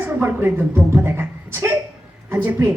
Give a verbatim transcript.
super కూడా దొంప దగ్గర ఛే అని చెప్పి